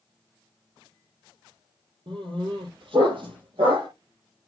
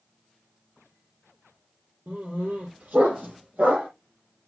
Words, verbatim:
Mm-hmm.